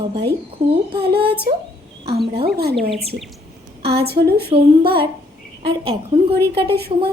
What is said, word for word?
সবাই খুব ভালো আছো, আমরাও ভালো আছি। আজ হলো সোমবার আর এখন ঘড়ির কাঁটার সময়